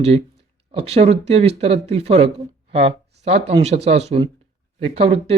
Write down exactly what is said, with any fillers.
म्हणजे अक्षवृत्तीय विस्तारातील फरक हा सात अंशाचा असून रेखावृत्तीय